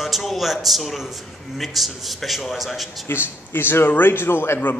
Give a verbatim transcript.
It's all that sort of mix of specialisations. Is, is there a regional and remote